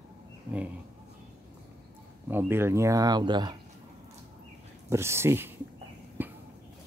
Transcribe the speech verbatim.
Nih, mobilnya udah bersih.